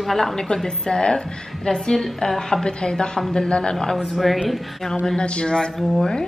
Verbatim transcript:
هلا عم ناكل ديسير. راسيل حبت هيدا الحمد لله لانه I was worried. عملنا تشيز بورد